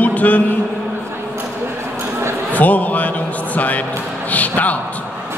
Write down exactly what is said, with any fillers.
Minuten Vorbereitungszeit Start.